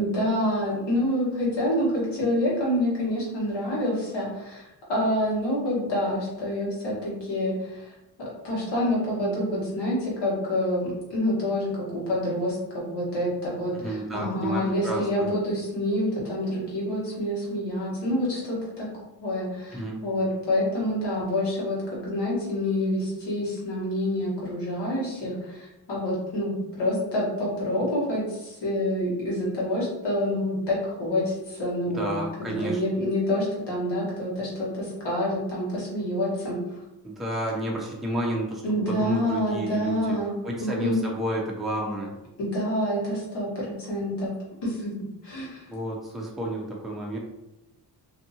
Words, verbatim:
Да, ну, хотя, ну, как человек он мне, конечно, нравился. А, но вот да, что я всё-таки, э, пошла на поводу, вот знаете, как, э, ну, тоже как у подростков вот это вот: Мгм. Да, понимаю "Ага, если я прекрасно. буду с ним, то там другие будут с меня смеяться". Ну, вот что-то такое. Мгм. Вот поэтому, да, больше вот, как знаете, не вестись на мнение окружающих, а вот, ну, просто попробовать, э, из-за того, что, ну, так хочется. Ну, Да, как бы не конечно. не то, что там, да, кто-то что-то скажет, там посмеется. Да, не обращать внимания на то, что подумают Да, другие люди. да. Быть самим Мгм. собой- это главное. Да, это сто процентов. Вот, с вспомнил такой моме